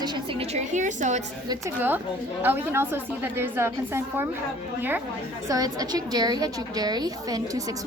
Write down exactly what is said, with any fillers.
signature here, so it's good to go. Uh, we can also see that there's a consent form here. So it's a Chick Jerry, a Chick Jerry, Fin two six